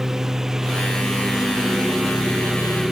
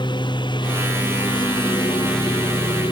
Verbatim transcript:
(no speech)